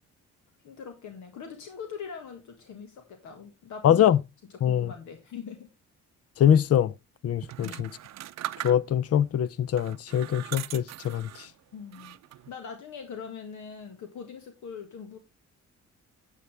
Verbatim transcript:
힘들었겠네. 그래도 친구들이랑은 또 재밌었겠다. 나도 맞아. 진짜 어, 궁금한데. 재밌어. 고등식구 진짜. 좋았던 추억들이 진짜 많지. 재밌던 추억들이 진짜 많지. 음. 나 나중에 그러면은 그 보딩 스쿨 좀 무-